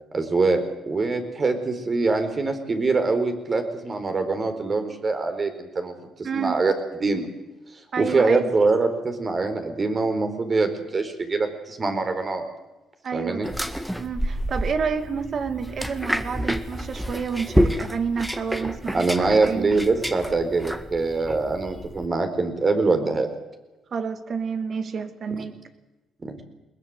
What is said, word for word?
أذواق وتحس يعني في ناس كبيرة أوي تلاقيها بتسمع مهرجانات، اللي هو مش لايق عليك، أنت المفروض تسمع إمم. أغاني قديمة، وفي أيوه، عيال أيوه. صغيرة بتسمع أغاني قديمة والمفروض هي تعيش في جيلك تسمع مهرجانات، أيوه. فاهماني؟ إمم. طب إيه رأيك مثلًا نتقابل مع بعض نتمشى شوية ونشارك أغانينا سوا ونسمع أنا معايا أغاني؟ بلاي ليست هتعجبك، آه، أنا متفق معاك نتقابل وأديها لك. خلاص تمام ماشي هاستناك. ماشي.